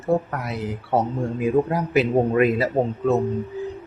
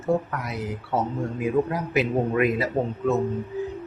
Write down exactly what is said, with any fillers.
ทั่วไปของเมืองมีรูปร่างเป็นวงรีและวงกลม